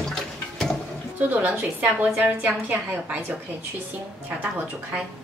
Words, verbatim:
猪肚冷水下锅，加入姜片还有白酒，可以去腥，调大火煮开。